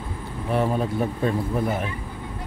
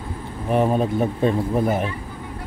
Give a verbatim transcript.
Baka malaglag pa eh, magwala eh.